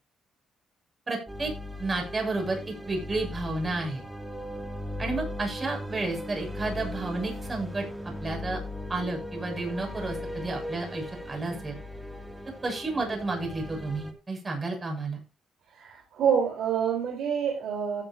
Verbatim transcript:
प्रत्येक नात्याबरोबर एक वेगळी भावना आहे आणि मग अशा वेळेस जर एखादं भावनिक संकट आपल्याला आलं किंवा देव न करो असं कधी आपल्या आयुष्यात आलं असेल, तर कशी मदत मागितली तो तुम्ही? काही सांगाल का आम्हाला? हो, अ, म्हणजे अ